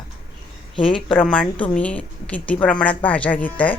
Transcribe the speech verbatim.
हे प्रमाण तुम्ही किती प्रमाणात भाज्या घेताय